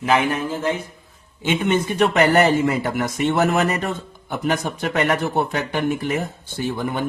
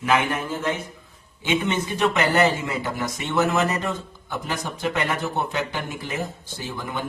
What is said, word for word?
Nine आएंगे guys. It means कि जो पहला एलिमेंट अपना सी वन वन है तो अपना सबसे पहला जो कोफैक्टर निकलेगा सी वन वन